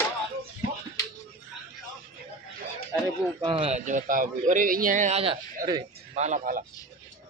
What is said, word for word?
अरे वो कहाँ है जो बताओ? अरे यहाँ आजा, अरे भाला भाला